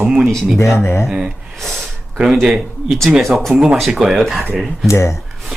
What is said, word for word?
전문이시니까. 네네. 네. 그럼 이제 이쯤에서 궁금하실 거예요, 다들. 네.